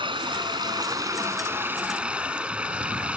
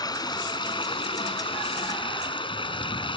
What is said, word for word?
(no speech)